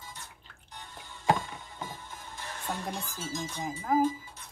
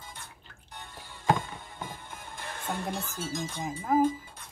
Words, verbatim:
So I'm going to sweeten it right now.